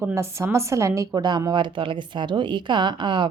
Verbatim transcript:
ఉన్న సమస్యలన్నీ కూడా అమ్మవారి తొలగిస్తారు. ఇక ఆ